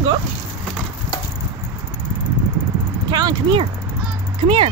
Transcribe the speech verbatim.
Go. Callan, come here. Come here.